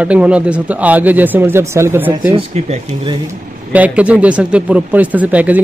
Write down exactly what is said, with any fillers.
Starting होना दे सकते हो, आगे जैसे मर्जी आप सेल कर सकते हो। इसकी पैकिंग रहेगी, पैकेजिंग दे सकते हो प्रॉपर इस तरह से पैकेजिंग